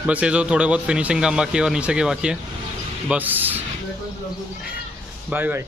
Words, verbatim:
बस ये जो थोड़े बहुत फिनिशिंग काम बाकी है और नीचे के बाकी है, बस बाय बाय।